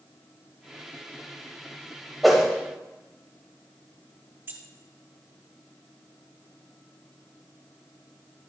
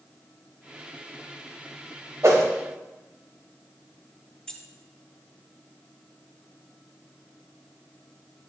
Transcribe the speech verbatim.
(no speech)